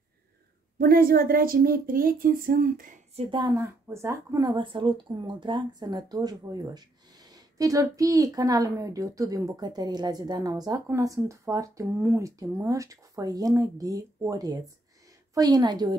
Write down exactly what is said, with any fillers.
Bună ziua, dragii mei prieteni, sunt Zidana Ozacovna, vă salut cu mult drag, sănătoși, voioși. Fetelor, pe canalul meu de YouTube în bucătărie la Zidana Ozacovna sunt foarte multe măști cu făină de orez. Făina de